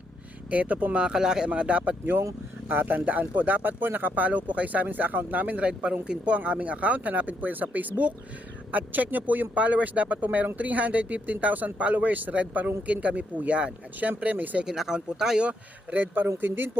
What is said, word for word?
Ito po mga kalaki ang mga dapat nyong uh, tandaan po. Dapat po nakapollow po kayo sa amin sa account namin. Red Parungkin po ang aming account. Hanapin po yan sa Facebook. At check nyo po yung followers. Dapat po mayroong three hundred fifteen thousand followers. Red Parungkin kami po yan. At syempre may second account po tayo. Red Parungkin din po.